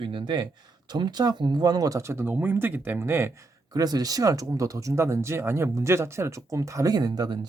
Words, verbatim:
있는데 점차 공부하는 것 자체도 너무 힘들기 때문에 그래서 이제 시간을 조금 더 더 준다든지 아니면 문제 자체를 조금 다르게 낸다든지